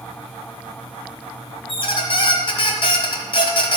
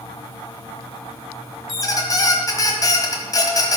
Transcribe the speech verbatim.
(no speech)